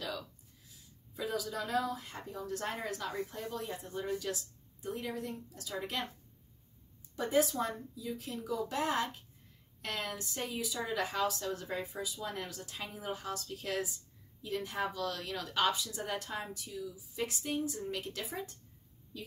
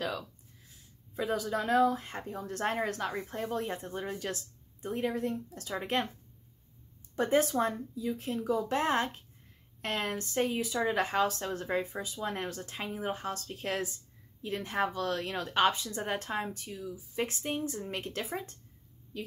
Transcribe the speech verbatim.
though. For those who don't know, Happy Home Designer is not replayable. You have to literally just delete everything and start again. But this one, you can go back and say you started a house that was the very first one and it was a tiny little house because you didn't have, uh, you know, the options at that time to fix things and make it different. You